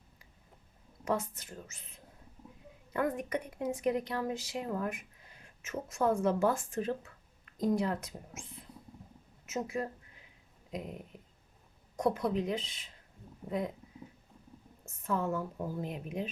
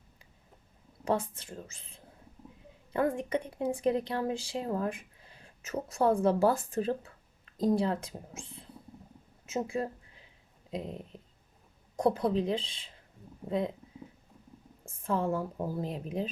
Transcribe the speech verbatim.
bastırıyoruz. Yalnız dikkat etmeniz gereken bir şey var. Çok fazla bastırıp inceltmiyoruz. Çünkü e, kopabilir ve sağlam olmayabilir.